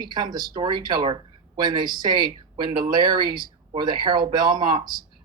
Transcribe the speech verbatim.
become the storyteller when they say, when the Larrys or the Harold Belmonts